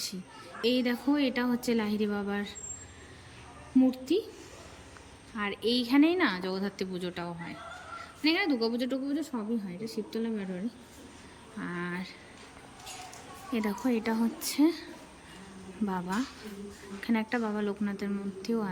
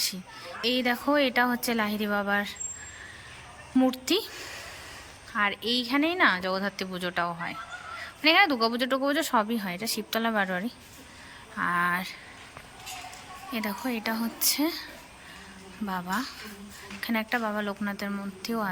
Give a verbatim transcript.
এই দেখো এটা হচ্ছে লাহিড়ী বাবার মূর্তি। আর এইখানেই না জগদ্ধাত্রী পুজোটাও হয়, মানে এখানে দুর্গা পুজো টুকু পুজো সবই হয়। এটা শিবতলা বারোয়ারি। আর এ দেখো এটা হচ্ছে বাবা, এখানে একটা বাবা লোকনাথের মূর্তিও